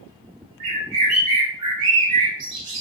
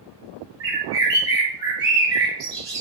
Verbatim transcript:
(no speech)